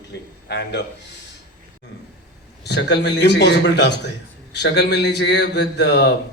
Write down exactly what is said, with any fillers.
And uh, शक्ल मिलनी चाहिए, impossible task है, शक्ल मिलनी चाहिए with uh,